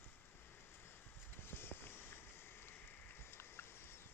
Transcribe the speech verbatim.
(no speech)